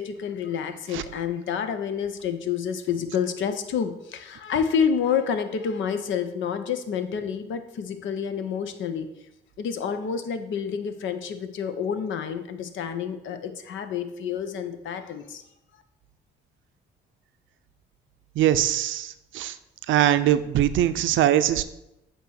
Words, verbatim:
you can relax it, and that awareness reduces physical stress too. I feel more connected to myself, not just mentally but physically and emotionally. It is almost like building a friendship with your own mind, understanding uh, its habit, fears, and the patterns. Yes, and breathing exercise is